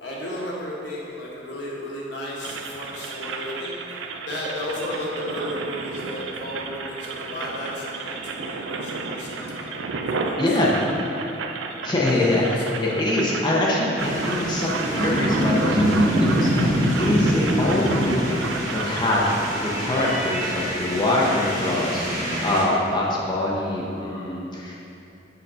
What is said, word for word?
I do remember it being like a really, really nice, fun story. That, that was one of the early movies that Paul movies or the live action commercials. Yeah. Yeah, yeah, yeah. It is. I actually think something curious about those movies. It is the only have the characters like the Warner Bros. Uh, Bugs Bunny,